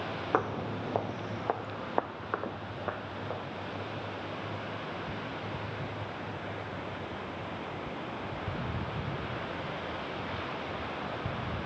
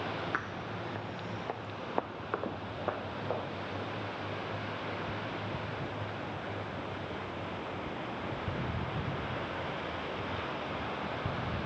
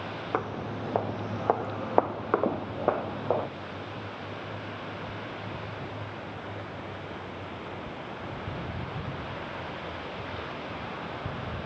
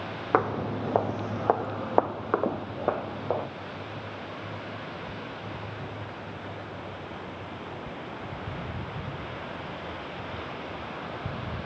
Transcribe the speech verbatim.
(no speech)